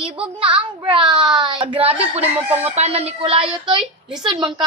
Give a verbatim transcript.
Ibog na ang bride. Grabe po ni mong pangutanan ni Kulayo toy. Lisod man ka.